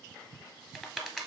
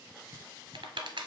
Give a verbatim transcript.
(no speech)